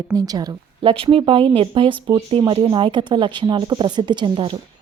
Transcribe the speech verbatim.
ప్రయత్నించారు. లక్ష్మీబాయి నిర్భయ స్ఫూర్తి మరియు నాయకత్వ లక్షణాలకు ప్రసిద్ధి చెందారు.